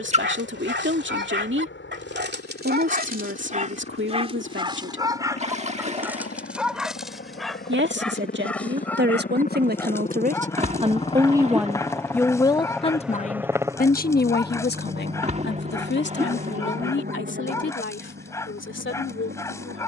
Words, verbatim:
Special to eat, don't you, Janie? Almost timorously this query was ventured. Yes, he said gently, there is one thing that can alter it, and only one, your will and mine. Then she knew why he was coming, and for the first time in her lonely, isolated life, there was a sudden warmth.